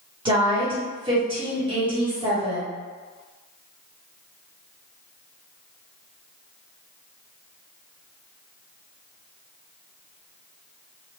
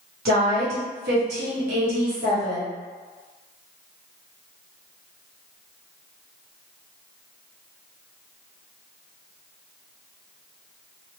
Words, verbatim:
Died fifteen eighty-seven.